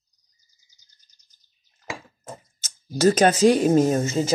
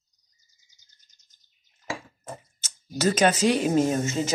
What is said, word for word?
Deux cafés, mais je l'ai déjà